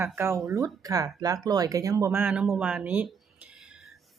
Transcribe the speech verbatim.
เก้าหลุดค่ะหลักร้อยก็ยังบ่มาเนาะเมื่อวานนี้